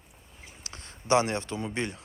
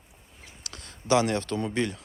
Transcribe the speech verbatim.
Даний автомобіль